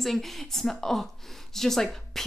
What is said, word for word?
It's my, oh, it's just like